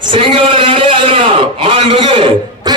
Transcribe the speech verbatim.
செங்கோல நாடு அதுல மாண்புமிகு